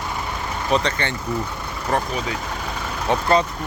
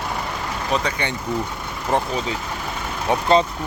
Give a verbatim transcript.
потихеньку проходить обкатку.